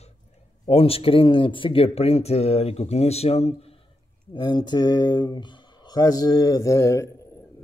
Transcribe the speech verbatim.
on-screen fingerprint uh, recognition, and uh, has uh, the